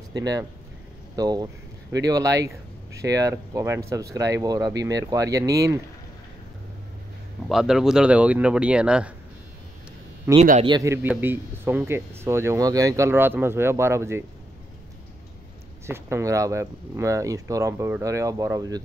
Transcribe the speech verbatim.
दिन। तो video like share comment subscribe. और अभी मेरे को आ रही है नींद। बादल बुदल देखो कितने बढ़िया है ना, नींद आ रही है फिर भी अभी सो के सो जाऊंगा क्योंकि कल रात में सोया बारह बजे। सिस्टम खराब है, मैं इंस्टाग्राम पे बैठा रहा बारह बजे।